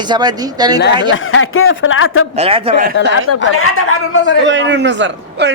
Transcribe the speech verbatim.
الحسابات دي تاني حاجه كيف العتب العتب العتب العتب عن النظر وين النظر